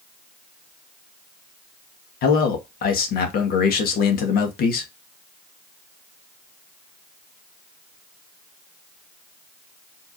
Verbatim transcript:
Hello, I snapped ungraciously into the mouthpiece.